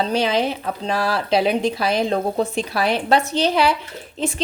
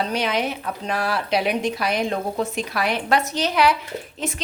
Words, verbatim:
में आए, अपना टैलेंट दिखाएं, लोगों को सिखाएं, बस ये है। इसके